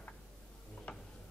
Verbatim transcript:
(no speech)